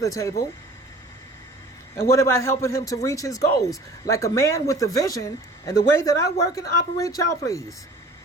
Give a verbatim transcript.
the table. And what about helping him to reach his goals? Like a man with a vision and the way that I work and operate, y'all please.